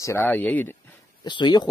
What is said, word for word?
起来也有水火。